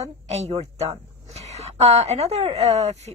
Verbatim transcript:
and you're done. Uh, another uh,